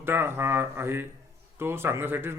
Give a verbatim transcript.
मुद्दा हा आहे तो सांगण्यासाठीच